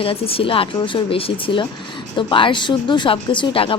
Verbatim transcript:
কাছে ছিল, আঠেরোশোর বেশি ছিল। তো পার্স শুদ্ধ সব কিছুই টাকা